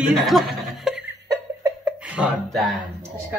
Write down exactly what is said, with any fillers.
God damn.